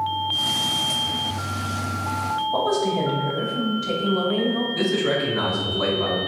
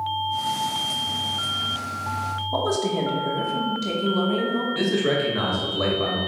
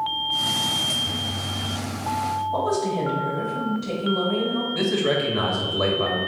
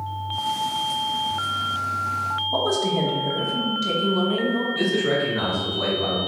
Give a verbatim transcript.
What was to hinder her from taking Lorraine home? This is recognized of late by